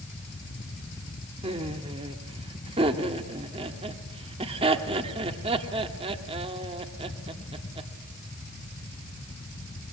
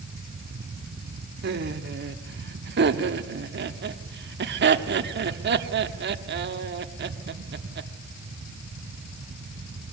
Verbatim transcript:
(no speech)